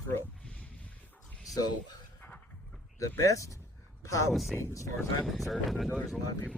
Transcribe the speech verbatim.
throat. So the best policy, as far as I'm concerned, and I know there's a lot of people